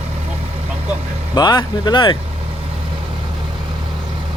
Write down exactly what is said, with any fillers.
Bangkok. Ba, may dala eh.